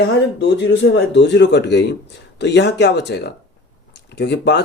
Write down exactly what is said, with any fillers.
यहाँ जब दो जीरो से हमारे दो जीरो कट गई तो यहाँ क्या बचेगा, क्योंकि पाँच